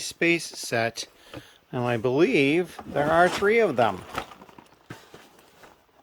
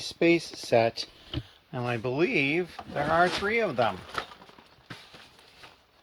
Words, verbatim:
space set, and I believe there are three of them.